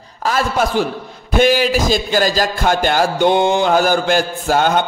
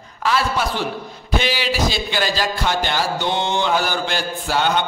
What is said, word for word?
आजपासून थेट शेतकऱ्याच्या खात्यात दोन हजार रुपयाचा